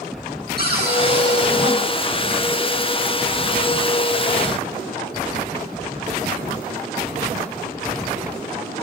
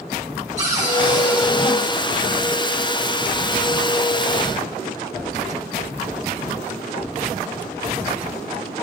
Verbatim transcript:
(no speech)